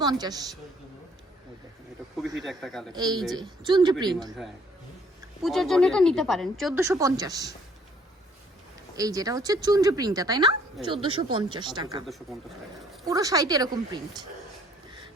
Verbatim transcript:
পঞ্চাশ। এটা খুবই হিট একটা কালেকশন, এই যে চুনরি প্রিন্ট, হ্যাঁ পূজার জন্য এটা নিতে পারেন চোদ্দশো পঞ্চাশ। এই যেটা হচ্ছে চুনরি প্রিন্টটা, তাই না? চোদ্দশো পঞ্চাশ টাকা, পুরো সাইটে এরকম প্রিন্ট।